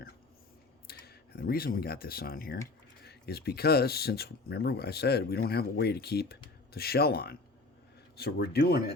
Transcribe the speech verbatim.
And the reason we got this on here is because, since, remember I said, we don't have a way to keep the shell on. So we're doing it